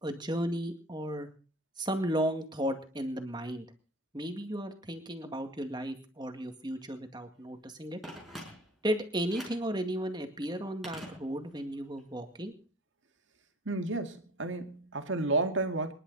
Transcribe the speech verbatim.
a journey, or some long thought in the mind. Maybe you are thinking about your life or your future without noticing it. Did anything or anyone appear on that road when you were walking? Hmm, yes, I mean, after a long time walk,